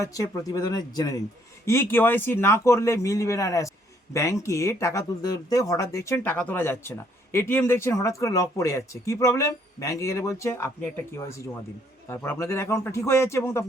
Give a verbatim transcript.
হচ্ছে প্রতিবেদনে জেনে নিন। ই কেওয়াইসি না করলে মিলবে না। ব্যাংকে টাকা তুলতে তুলতে হঠাৎ দেখছেন টাকা তোলা যাচ্ছে না, এটিএম দেখছেন হঠাৎ করে লক পড়ে যাচ্ছে, কি প্রবলেম? ব্যাংকে গেলে বলছে আপনি একটা কেওয়াইসি জমা দিন, তারপর আপনাদের অ্যাকাউন্টটা ঠিক হয়ে যাচ্ছে এবং